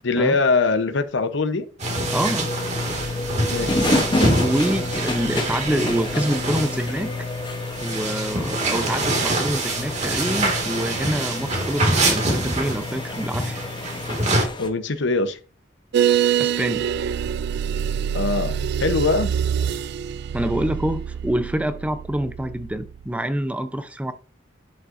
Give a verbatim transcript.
دي اللي هي اه اللي فاتت على طول دي. اه واتعادل وكسب بيراميدز هناك و... او اتعادل مع بيراميدز هناك تقريبا، وهنا ماتش خلص ستة اتنين لو فاكر بالعافيه. هو جنسيته ايه اصلا؟ اسباني. اه حلو بقى. ما انا بقول لك اهو، والفرقه بتلعب كوره ممتعه جدا مع ان اكبر واحد فيهم